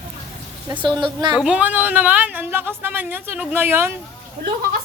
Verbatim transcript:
Nasunog na. Huwag mong ano naman. Ang lakas naman yan. Sunog na yan. Hulo ka kasi.